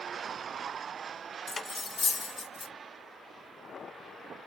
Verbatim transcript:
(no speech)